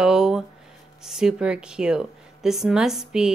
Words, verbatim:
So super cute. This must be